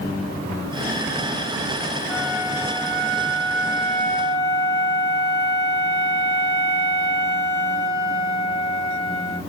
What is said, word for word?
(no speech)